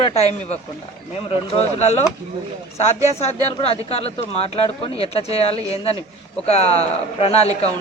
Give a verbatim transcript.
time ఇవ్వకుండా మేము రెండు రోజులలో సాధ్యాసాధ్యాలు కూడా అధికారులతో మాట్లాడుకొని ఎట్లా చేయాలి ఏందని ఒక ప్రణాళిక